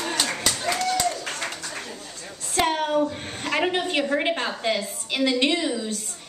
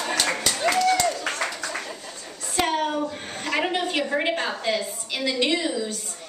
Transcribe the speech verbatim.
So, I don't know if you heard about this. In the news,